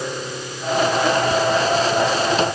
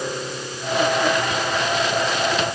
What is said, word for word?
(no speech)